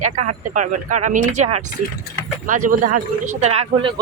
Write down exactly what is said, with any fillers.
একা হাঁটতে পারবেন, কারণ আমি নিজে হাঁটছি। মাঝে মধ্যে হাজবেন্ডের সাথে রাগ হলে